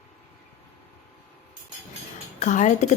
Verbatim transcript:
காரத்துக்கு